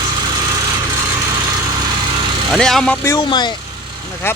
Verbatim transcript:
อันนี้เอามาบิ้วใหม่นะครับ